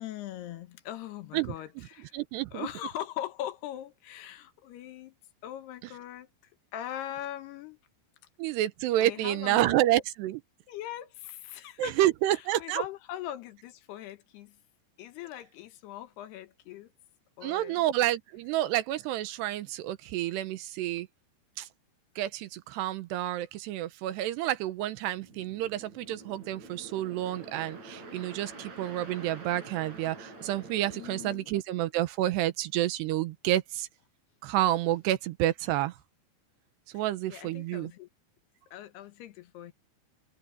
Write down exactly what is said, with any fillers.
Hmm. Oh my god. Oh, wait. Oh my god. Um. This is a two-way Wait. How thing long now, is? honestly. Yes. Wait. How how long is this forehead kiss? Is it like a small forehead kiss Not or? no, like you know, like when someone is trying to okay, let me say, get you to calm down, like kissing your forehead. It's not like a one-time thing. You know, there's some people you just hug them for so long and you know just keep on rubbing their back and their. Some people you have to constantly kiss them of their forehead to just you know get calm or get better. So what's it Yeah, I for think I you? would take. I would, I would take the forehead.